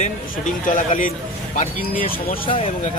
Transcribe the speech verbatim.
shooting চলাকালীন parking নিয়ে সমস্যা এবং